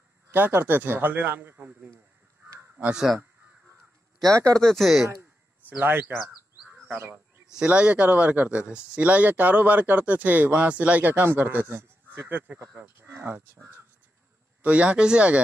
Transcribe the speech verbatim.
क्या करते थे? हल्दीराम की कंपनी में। अच्छा, क्या करते थे? सिलाई का कारोबार। सिलाई का कारोबार करते थे। सिलाई का कारोबार करते थे, वहाँ सिलाई का काम करते थे, सीते थे कपड़ा। अच्छा अच्छा, तो यहाँ कैसे आ गए?